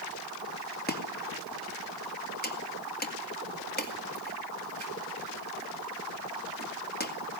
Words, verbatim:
(no speech)